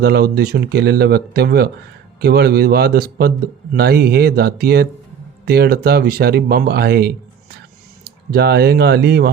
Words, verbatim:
ला उद्देशून केलेलं वक्तव्य केवळ विवादास्पद नाही, हे जातीय तेढचा विषारी बंब आहे. जा आएगा अली